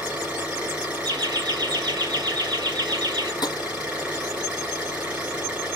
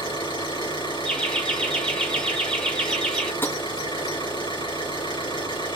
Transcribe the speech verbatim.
(no speech)